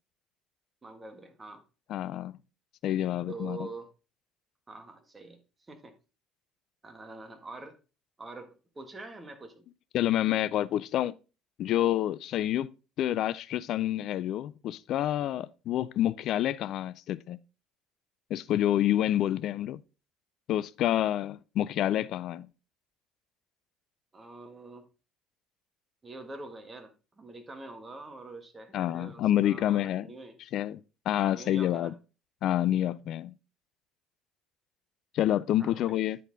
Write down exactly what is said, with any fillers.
मंगल ग्रह, हाँ। हाँ, सही जवाब है तुम्हारा। तो हाँ हाँ सही है। अ, और और पूछ रहे हैं, मैं पूछूं? चलो मैं मैं एक और पूछता हूँ। जो संयुक्त राष्ट्र संघ है जो, उसका वो मुख्यालय कहाँ स्थित है? इसको जो यू एन बोलते हैं हम लोग, तो उसका मुख्यालय कहाँ है? अ, ये उधर होगा यार, अमेरिका में होगा, और शहर हाँ, उसका अमेरिका में है न्यू शहर। हाँ, सही न्यूयॉर्क। जवाब। हाँ, न्यूयॉर्क में है। चलो अब तुम हाँ पूछो भाई। कोई है।